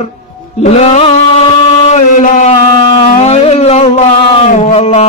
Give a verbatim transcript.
لا إله إلا الله والله